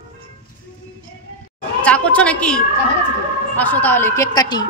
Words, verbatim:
চা করছো নাকি? আসো তাহলে কেক কাটি।